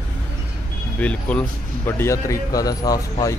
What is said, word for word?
बिल्कुल बढ़िया तरीका दा साफ सफाई